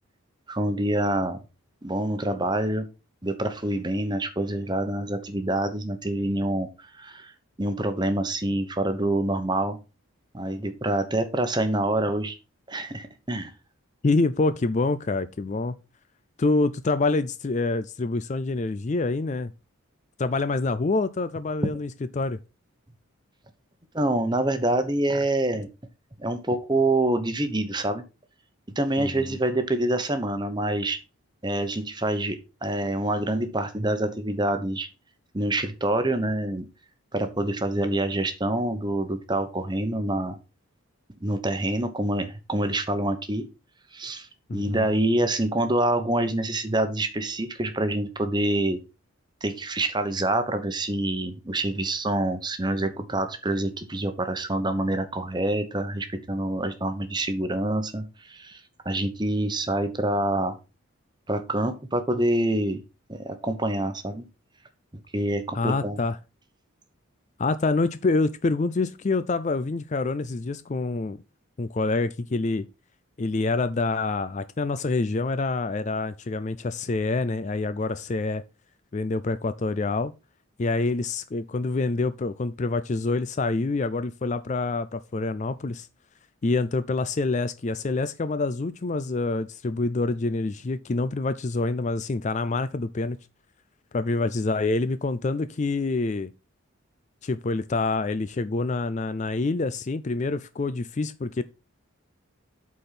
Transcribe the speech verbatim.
Foi um dia bom no trabalho, deu para fluir bem nas coisas lá, nas atividades, não teve nenhum, nenhum problema assim fora do normal. Aí deu pra, até para sair na hora hoje. E, pô, que bom, cara, que bom. Tu, tu trabalha em distri- eh, distribuição de energia aí, né? Trabalha mais na rua ou tá trabalhando no escritório? Então, na verdade é, é um pouco dividido, sabe? E também às vezes Uhum. vai depender da semana, mas é, a gente faz é, uma grande parte das atividades no escritório, né? Para poder fazer ali a gestão do, do que está ocorrendo na, no terreno, como, é- como eles falam aqui. E Uhum. daí, assim, quando há algumas necessidades específicas para a gente poder ter que fiscalizar para ver se os serviços são sendo executados pelas equipes de operação da maneira correta, respeitando as normas de segurança, a gente sai para para campo para poder é, acompanhar, sabe? Porque é Ah, complicado. tá. Ah, tá. Não, eu te, per- eu te pergunto isso porque eu tava, eu vim de carona esses dias com um colega aqui que ele, ele era da, aqui na nossa região era, era antigamente a C E, né? Aí agora a C E vendeu para Equatorial. E aí eles, quando vendeu, quando privatizou, ele saiu e agora ele foi lá para para Florianópolis e entrou pela Celesc. E a Celesc é uma das últimas ah, distribuidoras de energia que não privatizou ainda, mas assim, tá na marca do pênalti para privatizar. E aí ele me contando que tipo, ele tá, ele chegou na, na, na ilha, assim, primeiro ficou difícil porque